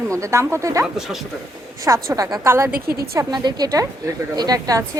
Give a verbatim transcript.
মধ্যে দাম কত এটা? সাতশো টাকা। সাতশো টাকা। কালার দেখিয়ে দিচ্ছি আপনাদেরকে। এটার এটা একটা আছে